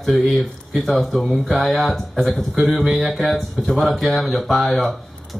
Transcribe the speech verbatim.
év kitartó munkáját, ezeket a körülményeket, hogyha valaki elmegy a pálya